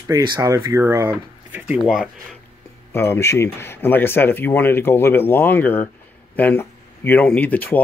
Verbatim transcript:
space out of your uh, fifty watt uh, machine. And like I said, if you wanted to go a little bit longer, then you don't need the twelve